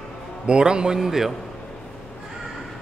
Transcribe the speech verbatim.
뭐랑 뭐 있는데요?